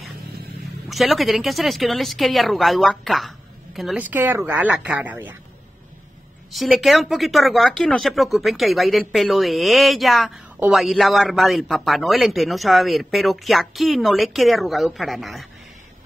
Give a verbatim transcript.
Ustedes lo que tienen que hacer es que no les quede arrugado acá. Que no les quede arrugada la cara, vea. Si le queda un poquito arrugado aquí, no se preocupen que ahí va a ir el pelo de ella o va a ir la barba del Papá Noel, entonces no se va a ver. Pero que aquí no le quede arrugado para nada.